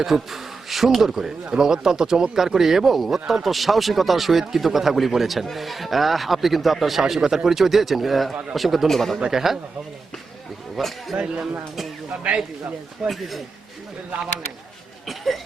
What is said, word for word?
খুব সুন্দর করে এবং অত্যন্ত চমৎকার করে এবং অত্যন্ত সাহসিকতার সহিত কিন্তু কথাগুলি বলেছেন। আপনি কিন্তু আপনার সাহসিকতার পরিচয় দিয়েছেন, অসংখ্য ধন্যবাদ আপনাকে। হ্যাঁ